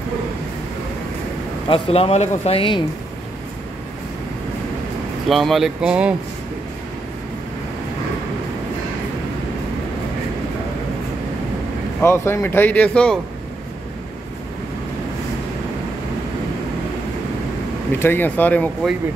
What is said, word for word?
अस्सलाम वालेकुम साईं, अस्सलाम वालेकुम। और साईं मिठाई ॾेसो, मिठाइयाँ सारे मुकवाई बैठे।